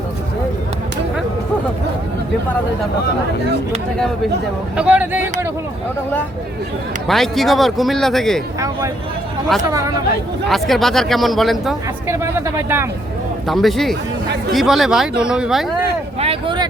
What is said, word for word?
ভাই কি খবর কুমিল্লা থেকে? আজকের বাজার কেমন বলেন তো? আজকের বাজারটা ভাই দাম দাম বেশি কি বলে ভাই নবী ভাই? ভাই গরু